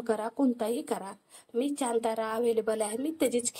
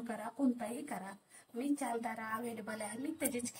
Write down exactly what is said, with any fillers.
करा, कोणताही करा. मी चांतारा अवेलेबल आहे, मी त्याचीच